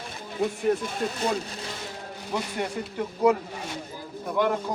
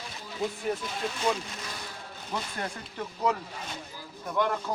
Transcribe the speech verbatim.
بص يا ست الكل، بص يا ست الكل، تبارك